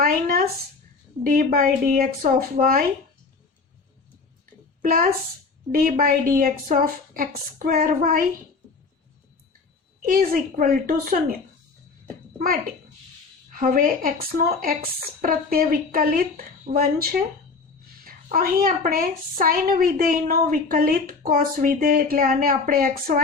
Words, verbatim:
minus d by dx of y plus d by dx of x square y is equal to શૂન્ય માટે હવે x નો x પ્રત્યે વિકલિત one છે। અહીં આપણે sin વિધેયનો વિકલિત cos વિધેય એટલે આને આપણે xy